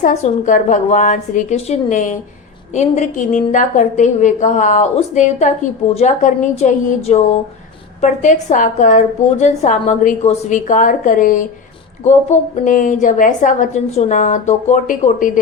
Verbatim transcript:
ऐसा सुनकर भगवान श्री कृष्ण ने इंद्र की निंदा करते हुए कहा, उस देवता की पूजा करनी चाहिए जो प्रत्यक्ष आकर पूजन सामग्री को स्वीकार करे। गोपों ने जब ऐसा वचन सुना तो कोटि कोटि